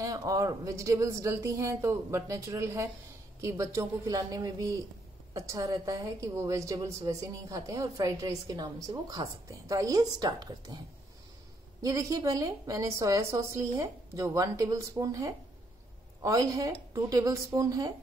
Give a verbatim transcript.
हैं और वेजिटेबल्स डलती हैं तो बट नेचुरल है कि बच्चों को खिलाने में भी अच्छा रहता है कि वो वेजिटेबल्स वैसे नहीं खाते हैं और फ्राइड राइस के नाम से वो खा सकते हैं। तो आइए स्टार्ट करते हैं। ये देखिए, पहले मैंने सोया सॉस ली है जो वन टेबल स्पून है, ऑयल है टू टेबल स्पून है,